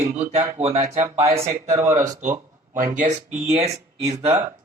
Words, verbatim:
बिंदू त्या कोनाच्या बायसेक्टरवर असतो, म्हणजेच पी एस इज द